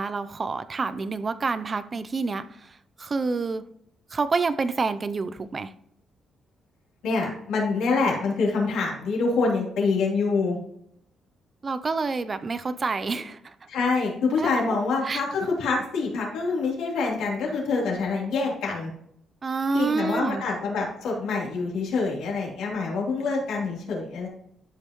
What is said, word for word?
เราขอถามนิดหนึ่งว่าการพักในที่เนี้ย คือเขาก็ยังเป็นแฟนกันอยู่ถูกไหม? เนี่ย มัน เนี่ยแหละ มันคือคำถามที่ทุกคนยังตีกันอยู่ เราก็เลยแบบไม่เข้าใจ ใช่ คือผู้ชายมองว่า พักก็คือพักสิ พักก็คือไม่ใช่แฟนกัน ก็คือเธอกับฉันอะแยกกัน อ๋เพียงแต่ว่ามันอ อาจจะแบบสดใหม่อยู่เฉย ๆ อะไรอย่างเงี้ย หมายว่าเพิ่งเลิกกันเฉย ๆ อะไร